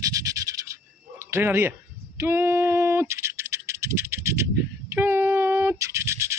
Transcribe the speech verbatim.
Train आ रही है।